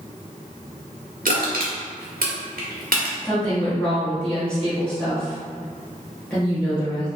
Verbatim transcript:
Something went wrong with the unstable stuff, and you know the rest.